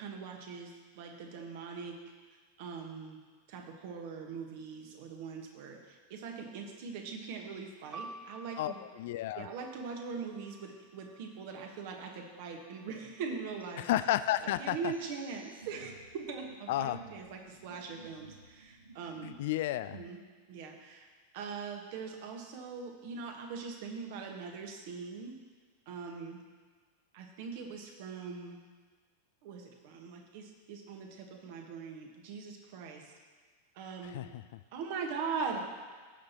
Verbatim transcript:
kind of watches like the demonic um, type of horror movies, or the ones where it's like an entity that you can't really fight. I like oh, to, yeah. yeah, I like to watch horror movies with, with people that I feel like I could fight in, re- in real life. Like, give me a chance. a uh, chance, like the slasher films. Um, yeah. Mm-hmm, yeah. Uh, there's also, you know, I was just thinking about another scene. Um, I think it was from, what was it from? Like, it's it's on the tip of my brain. Jesus Christ. Um, oh my God.